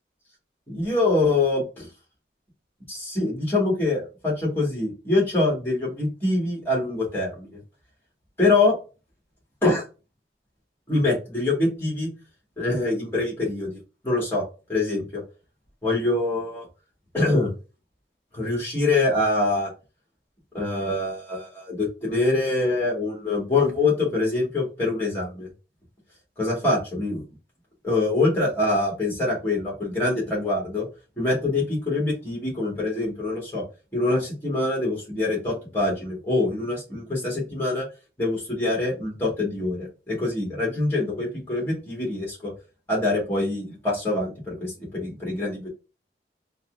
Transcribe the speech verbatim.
Io sì, diciamo che faccio così. Io c'ho degli obiettivi a lungo termine, però mi metto degli obiettivi eh, in brevi periodi. Non lo so, per esempio, voglio riuscire a, eh, ad ottenere un buon voto, per esempio, per un esame. Cosa faccio? Mi- eh, oltre a pensare a quello, a quel grande traguardo, mi metto dei piccoli obiettivi, come per esempio, non lo so, in una settimana devo studiare tot pagine, o in, una- in questa settimana devo studiare un tot di ore. E così, raggiungendo quei piccoli obiettivi, riesco a dare poi il passo avanti per questi, per i, per i grandi obiettivi.